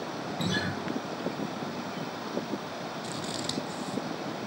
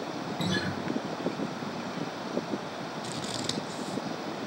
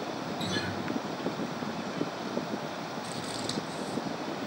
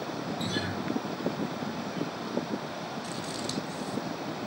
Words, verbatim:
(no speech)